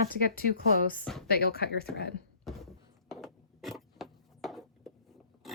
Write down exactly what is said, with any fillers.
Not to get too close that you'll cut your thread.